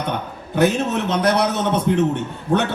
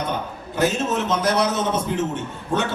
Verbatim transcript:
Train പോലും വന്ദേ ഭാരത് വന്നപ്പോൾ speed കൂടി. ബുള്ളറ്റ്